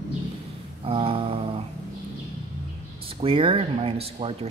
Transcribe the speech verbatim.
uh, square minus quarter